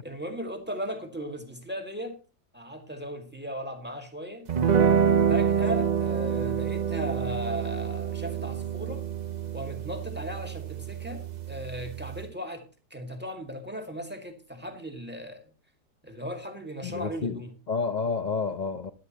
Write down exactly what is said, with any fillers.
المهم القطه اللي انا كنت ببسبس لها ديت قعدت ازول فيها والعب معاها شويه. فجاه آه لقيتها شافت عصفوره وقامت نطت عليها علشان تمسكها. آه كعبلت وقعت، كانت هتقع من البلكونه فمسكت في حبل ال- اللي هو الحبل اللي بينشروا عليه الغسيل. الهدوم. اه اه اه اه اه